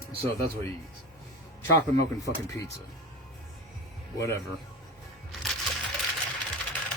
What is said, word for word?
So that's what he eats. Chocolate milk and fucking pizza. Whatever.